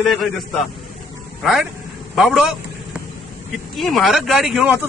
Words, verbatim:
दिसता राईट बाबडो, इतकी महारग गाडी घेऊन आता